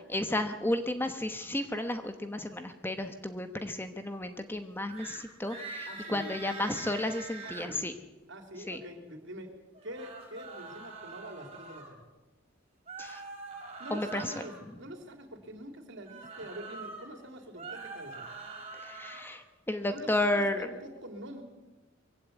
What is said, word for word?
Esas últimas, sí, sí fueron las últimas semanas, pero estuve presente en el momento que más necesitó y cuando ella más sola se sentía, sí, Ah, sí, ok. sí. di- Dime, ¿qué, qué medicina tomaba a las tres de la tarde? No lo Omeprazol. sabes, no lo sabes porque nunca se la diste. A ver, dime, ¿cómo se llama su doctor de cabecera? El No lo sabes, doctor, tampoco, no.